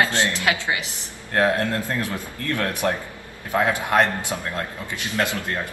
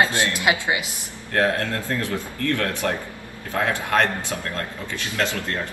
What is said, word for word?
thing. Tetris. Yeah, and the thing is with Eva, it's like, if I have to hide something, like, okay, she's messing with the Xbox.